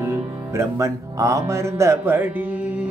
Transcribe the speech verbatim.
பிரம்மன் அமர்ந்தபடி